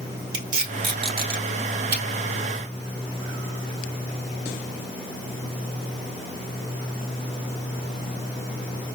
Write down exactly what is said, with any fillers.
(no speech)